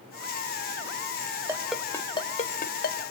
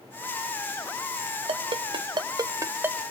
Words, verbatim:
(no speech)